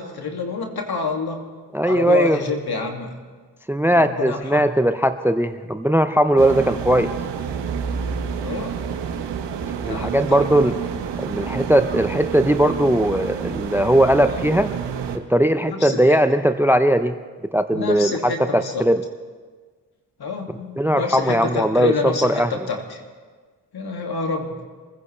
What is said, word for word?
ستريلا نقول له اتكل على الله. قال ايوه له روح ايوه، الجيم يا عم. سمعت ربنا سمعت يرحمه. بالحادثة دي، ربنا يرحمه، الولد ده كان كويس. اه. من الحاجات برضو ال- من الحتة الحتة دي برضو اللي هو قلب فيها، الطريق الحتة نفس الضيقة اللي انت بتقول عليها دي، بتاعت ال- نفس الحادثة الحته بتاعت التريلا. بالظبط. اه. ربنا نفس يرحمه يا الحته عم بتاعت والله، التريلا نفس ويصبر الحته اهله. بتاعتي. يا يا رب.